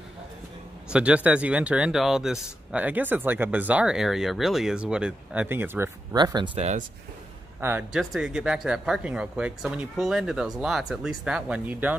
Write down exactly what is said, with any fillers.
So just as you enter into all this, I guess it's like a bazaar area, really, is what it I think it's ref referenced as. Uh, just to get back to that parking real quick, so when you pull into those lots, at least that one, you don't